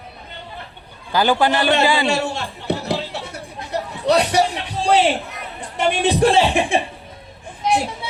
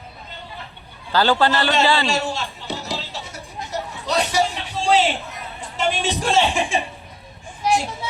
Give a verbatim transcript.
Talo panalo dyan. Namimiss ko na eh.